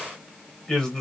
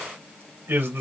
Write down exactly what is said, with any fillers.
is the